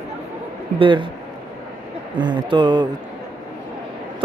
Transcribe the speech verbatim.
ver eh, todo